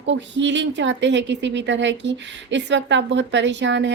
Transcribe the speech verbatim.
को हीलिंग चाहते हैं किसी भी तरह की, इस वक्त आप बहुत परेशान हैं।